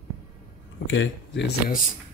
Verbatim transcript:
Okay, this is